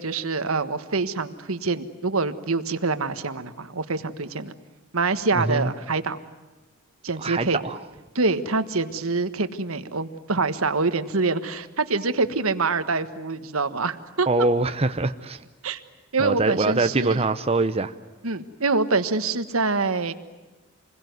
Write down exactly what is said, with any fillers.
就是呃，我非常推荐，如果你有机会来马来西亚玩的话，我非常推荐的。马来西亚的海岛，简直可以，对，它简直可以媲美。哦，不好意思啊，我有点自恋了，它简直可以媲美马尔代夫，你知道吗？哦，因为我本身我要在地图上搜一下。嗯，因为我本身是在